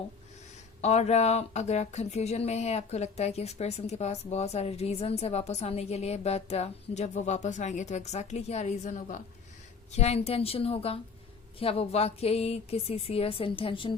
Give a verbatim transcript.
और अगर आप कंफ्यूजन में है, आपको लगता है कि इस पर्सन के पास बहुत सारे रीजंस है वापस आने के लिए, बट जब वो वापस आएंगे तो एग्जैक्टली क्या रीजन होगा, क्या इंटेंशन होगा, क्या वो वाकई किसी सीरियस इंटेंशन